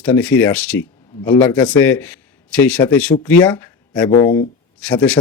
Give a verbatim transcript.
স্থানে ফিরে আসছি। আল্লাহর কাছে সেই সাথে শুকরিয়া এবং সাথে সাথে